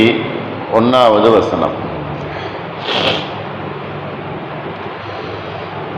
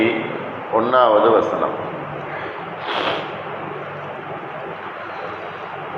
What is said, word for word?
ஒன்றாவது வசனம்.